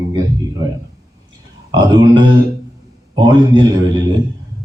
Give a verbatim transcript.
ഭയങ്കര ഹീറോയാണ്. അതുകൊണ്ട് all India ലെവലിൽ